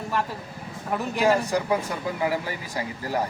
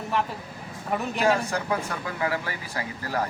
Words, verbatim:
सरपंच सरपंच मॅडमलाही मी सांगितलेलं आहे